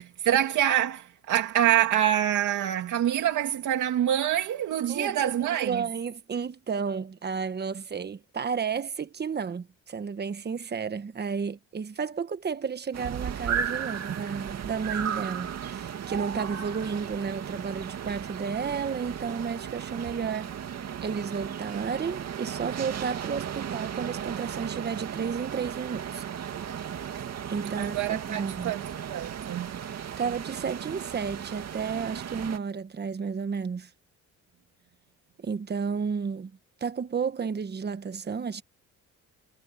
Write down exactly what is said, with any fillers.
Será que a, a, a, a Camila vai se tornar mãe no Dia No Dia das das Mães? Mães, então, ai, não sei. Parece que não, sendo bem sincera. Aí, e faz pouco tempo eles chegaram na casa de novo, da, da mãe dela, que não estava evoluindo, né, o trabalho de parto dela, então o médico achou melhor eles voltarem e só voltar para o hospital quando as contrações estiver de três em três minutos. Então, Agora tá de quanto em quanto? tava de sete em sete até acho que uma hora atrás, mais ou menos. Então, tá com pouco ainda de dilatação, acho